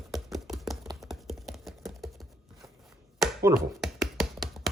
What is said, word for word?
Wonderful.